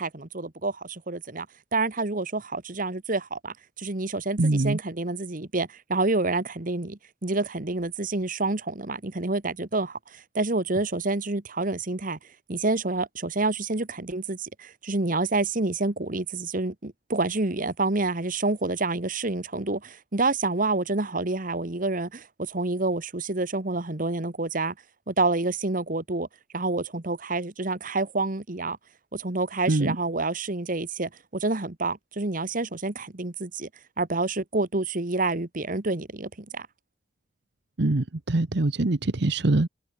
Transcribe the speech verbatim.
态可能做的不够好吃或者怎么样。当然他如果说好吃，这样是最好吧，就是你首先自己先肯定了自己一遍，然后又有人来肯定你，你这个肯定的自信是双重的嘛，你肯定会感觉更好。但是我觉得首先就是调整心态，你先首要首先要去先去肯定自己，就是你要在心里先鼓励自己，就是不管是语言方面还是生活的这样一个适应程度，你都要想哇，我真的好厉害，我一个人，我从一个我熟悉的生活了很多年的国家，我到了一个新的国度，然后我从头开始，就像开荒一样，我从头开始，然嗯后我要适应这一切，我真的很棒。就是你要先首先肯定自己，而不要是过度去依赖于别人对你的一个评价。嗯，对对，我觉得你这点说的